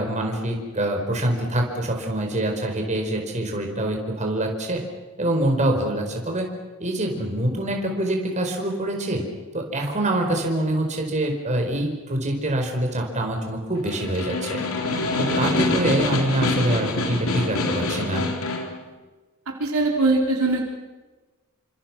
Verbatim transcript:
মানসিক আ প্রশান্তি থাকতো সবসময় যে আচ্ছা হেঁটে এসেছি, শরীরটাও একটু ভালো লাগছে এবং মনটাও ভালো লাগছে। তবে এই যে নতুন একটা প্রজেক্টে কাজ শুরু করেছি, তো এখন আমার কাছে মনে হচ্ছে যে আ এই প্রজেক্টের আসলে চাপটা আমার জন্য খুব বেশি হয়ে যাচ্ছে। তো তাতে করে আমি না আসলে আর রুটিনটা ঠিক রাখতে পারছি না। আপনি চাইলে প্রজেক্টের জন্য